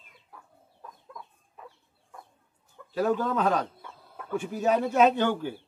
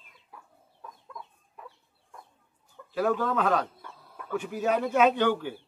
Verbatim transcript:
चलो तो महाराज कुछ पी जाए ना चाहे कि हो के